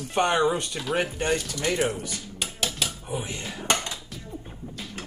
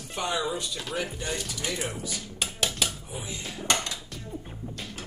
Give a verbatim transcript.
Some fire roasted red diced tomatoes. Oh yeah.